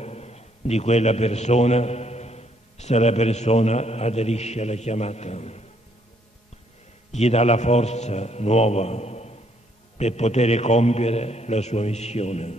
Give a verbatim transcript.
di quella persona se la persona aderisce alla chiamata. Gli dà la forza nuova per poter compiere la sua missione.